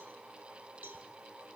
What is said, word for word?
(no speech)